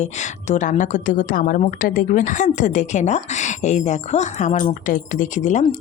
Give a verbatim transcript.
তো রান্না করতে করতে আমার মুখটা দেখবে না, তো দেখে না। এই দেখো আমার মুখটা একটু দেখিয়ে দিলাম।